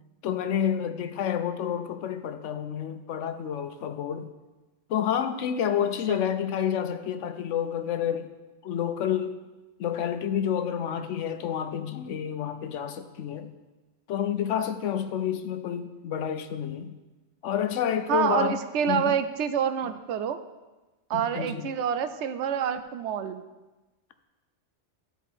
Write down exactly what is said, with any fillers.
तो मैंने देखा है, वो तो रोड के ऊपर ही पड़ता है, मैंने पढ़ा भी हुआ उसका बोर्ड। तो हाँ ठीक है, वो अच्छी जगह है, दिखाई जा सकती है, ताकि लोग अगर लोकल लोकेलिटी भी जो अगर वहाँ की है तो वहाँ पे जाए, वहाँ पे जा सकती है। तो हम दिखा सकते हैं उसको भी, इसमें कोई बड़ा इशू नहीं है। और अच्छा एक हाँ, और बात। इसके अलावा एक चीज और नोट करो, और जी। एक चीज और है, सिल्वर आर्क मॉल।